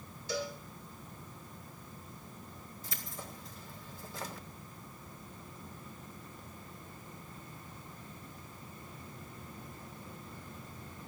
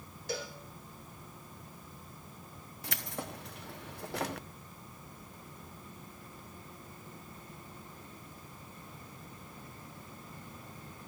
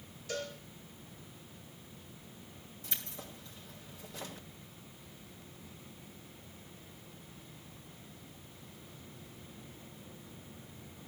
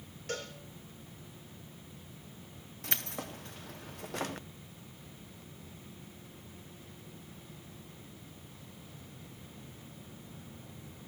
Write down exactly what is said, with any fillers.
(no speech)